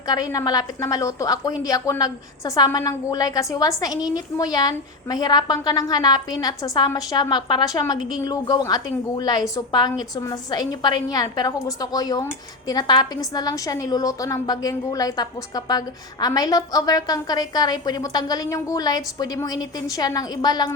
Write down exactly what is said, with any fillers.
Karina, malapit na maluto. Ako hindi ako nagsasama ng gulay kasi once na ininit mo yan, mahirapan ka nang hanapin at sasama siya, para siya magiging lugaw ang ating gulay. So pangit, so nasa sa inyo pa rin yan. Pero ako gusto ko yung tinatoppings na lang siya, niluluto ng bagyang gulay. Tapos kapag uh, may leftover kang kare-kare, pwede mo tanggalin yung gulay, pwede mong initin siya ng iba lang